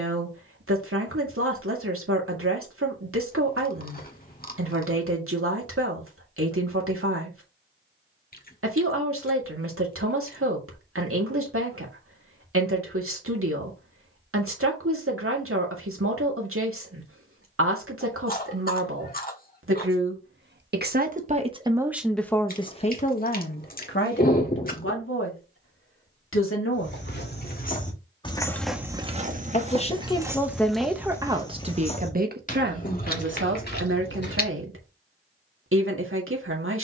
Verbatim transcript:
know that Franklin's last letters were addressed from Disko Island, and were dated July twelfth, eighteen forty-five. A few hours later Mister Thomas Hope, an English banker, entered his studio, and struck with the grandeur of his model of Jason, asked the cost in marble. The crew, excited by its emotion before this fatal land, cried out with one voice, "To the north!" As the ship came close they made her out to be a big tramp from the South American trade. "Even if I give her my